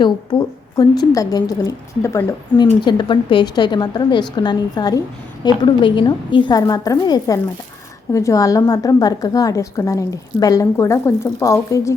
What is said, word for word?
ఉప్పు కొంచెం తగ్గించుకుని చింతపండు, నేను చింతపండు పేస్ట్ అయితే మాత్రం వేసుకున్నాను ఈసారి, ఎప్పుడు వెయ్యను, ఈసారి మాత్రమే వేసాను అనమాట. కొంచెం అల్లం మాత్రం బరకగా ఆడేసుకున్నానండి. బెల్లం కూడా కొంచెం పావు కేజీ